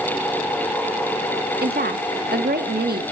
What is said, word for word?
In fact, a great many